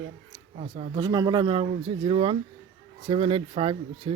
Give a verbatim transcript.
আচ্ছা দশ নম্বরটা আমি বলছি zero one seven eight five